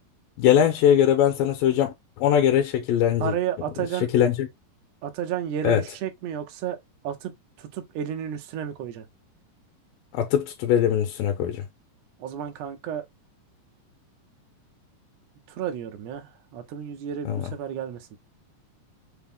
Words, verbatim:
Gelen şeye göre ben sana söyleyeceğim. Ona göre şekillenecek. Araya atacan Şekillenecek. atacan yere Evet. düşecek mi yoksa atıp tutup elinin üstüne mi koyacaksın? Atıp tutup elimin üstüne koyacağım. O zaman kanka tura diyorum ya. Atımın yüzü yere bu Tamam. sefer gelmesin.